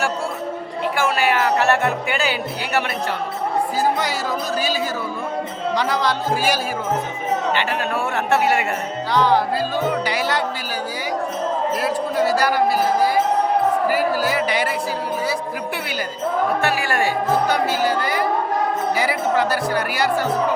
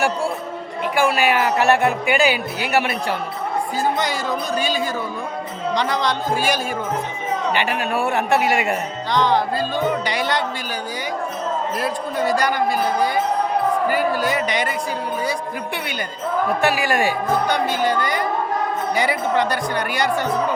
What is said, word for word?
ఇక్కడ ఉన్న కళాకారు తేడా ఏంటి, ఏం గమనించావు? సినిమా హీరోలు రియల్ హీరోలు, మన వాళ్ళు రియల్ హీరోలు. నటన నోరు అంతా వీళ్ళదే కదా. వీళ్ళు డైలాగ్ వీళ్ళది, నేర్చుకునే విధానం వీళ్ళది, స్క్రీన్ వీళ్ళదే, డైరెక్షన్ వీళ్ళదే, స్క్రిప్ట్ వీళ్ళది, మొత్తం వీళ్ళదే మొత్తం వీళ్ళదే డైరెక్ట్ ప్రదర్శన, రిహార్సల్స్